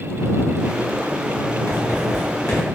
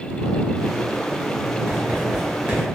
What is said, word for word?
(no speech)